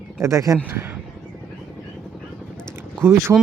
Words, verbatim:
এ দেখেন খুবই সুন্দর